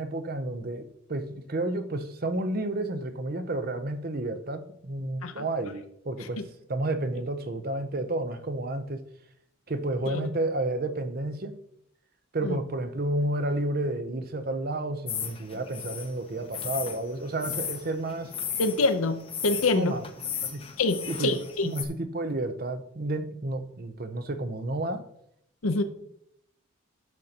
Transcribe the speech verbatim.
época en donde, pues creo yo, pues somos libres, entre comillas, pero realmente libertad mm, no Ajá. hay, porque pues estamos dependiendo absolutamente de todo, no es como antes, que pues Sí. obviamente había dependencia, pero pues, Mm. por ejemplo uno era libre de irse a tal lado sin ni siquiera pensar en lo que iba a pasar o algo, o sea, ser ser más Te entiendo, te entiendo. nómada, así. Y Sí, pues sí, como sí. ese tipo de libertad, de, no, pues no sé, como no va, Ujú.